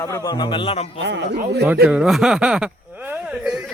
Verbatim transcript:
Okay bro.